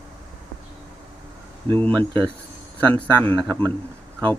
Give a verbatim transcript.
ดูมันจะสั้นๆนะครับมันเข้า